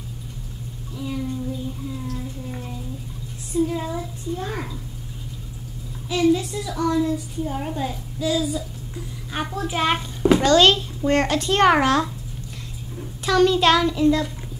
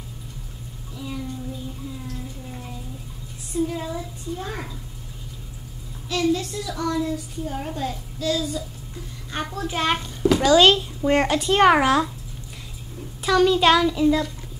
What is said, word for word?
And we have a Cinderella tiara. And this is Anna's tiara, but does Applejack really wear a tiara? Tell me down in the